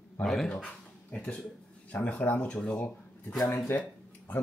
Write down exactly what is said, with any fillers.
¿vale? ¿Vale? Pero este es, se ha mejorado mucho. Luego, efectivamente,